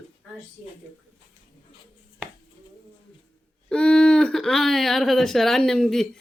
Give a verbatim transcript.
Ay arkadaşlar annem bir